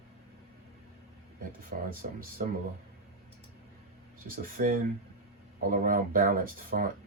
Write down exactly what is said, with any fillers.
I have to find something similar. It's just a thin, all around balanced font.